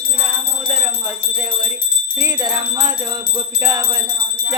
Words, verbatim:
दामोदरं वासुदेवरी श्रीधरं माधव गोपिका बल